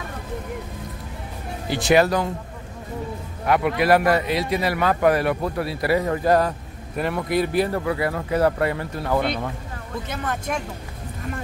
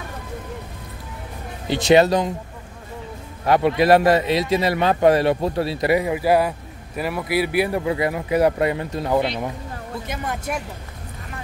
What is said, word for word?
Y Sheldon. Ah, porque él anda, él tiene el mapa de los puntos de interés. Ahorita tenemos que ir viendo porque ya nos queda prácticamente una hora sí. nomás. Busquemos a Sheldon.